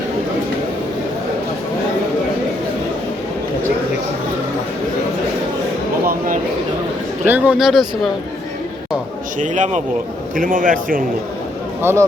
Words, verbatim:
Cengo neresi be? Şeyli ama bu klima versiyonlu. Al al.